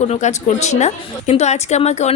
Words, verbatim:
কোনো কাজ করছি না, কিন্তু আজকে আমাকে